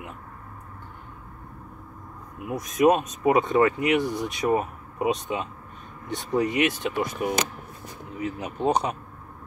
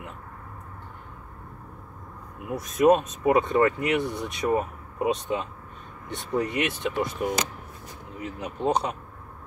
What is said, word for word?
Ну все, спор открывать не из-за чего. Просто дисплей есть, а то, что видно плохо.